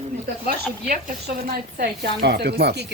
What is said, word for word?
Так, ваш об'єкт, якщо ви навіть цей тягнете, ви скільки